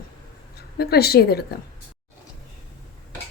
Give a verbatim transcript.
Crush ചെയ്തെടുക്കാം.